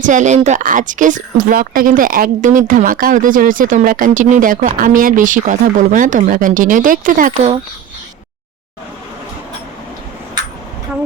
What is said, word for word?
Channel. তো আজকে ব্লগটা কিন্তু একদমই ধামাকা হতে চলেছে, তোমরা কন্টিনিউ দেখো, আমি আর বেশি কথা বলবো না, তোমরা কন্টিনিউ দেখতে থাকো।